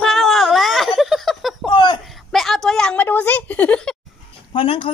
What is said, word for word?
เท้าออกแล้วไปเอาตัวอย่างมาดูสิเพราะนั้นเขา